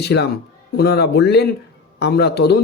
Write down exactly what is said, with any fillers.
ছিলাম। ওনারা বললেন আমরা তদন্ত